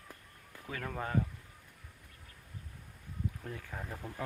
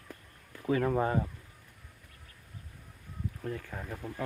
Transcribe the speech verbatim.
กล้วยน้ำว้าครับบรรยากาศครับผม